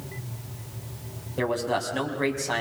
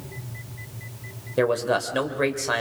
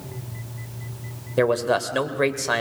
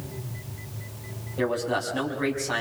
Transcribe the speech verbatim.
There was thus no great science